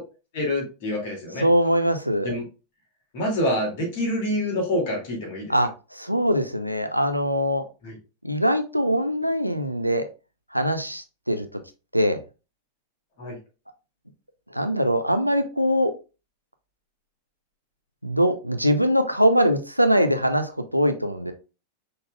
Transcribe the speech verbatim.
てるっていうわけですよね。そう思います。で、まずはできる理由の方から聞いてもいいですか？あ、そうですね。あの、はい。意外とオンラインで話してる時ってはい。なんだろう、あんまりこうど自分の顔まで映さないで話すこと多いと思うんで